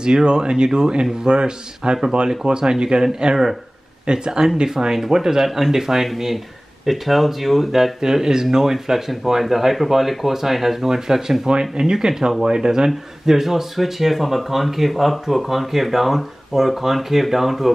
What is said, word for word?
zero and you do inverse hyperbolic cosine, you get an error. It's undefined. What does that undefined mean? It tells you that there is no inflection point. The hyperbolic cosine has no inflection point, and you can tell why it doesn't. There's no switch here from a concave up to a concave down, or a concave down to a